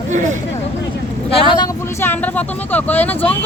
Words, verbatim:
পুলিশে আমরা প্রথমে জঙ্গল